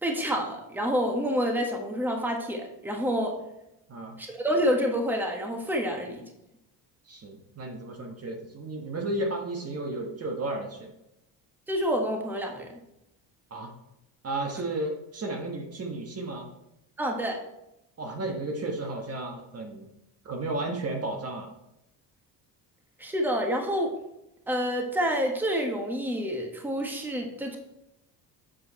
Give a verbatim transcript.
被抢了，然后默默的在小红书上发帖，然后什么东西都追不回来，然后愤然而离。是，那你这么说，你觉得你你们说一行一行有有就有多少人选？就是我跟我朋友两个人。啊啊，是是两个女是女性吗？嗯，对。哇，那你这个确实好像很可没有完全保障啊。是的，然后呃，在最容易出事就